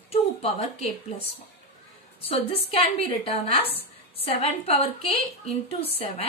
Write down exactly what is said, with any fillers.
two power k plus one. So this can be written as seven power k into seven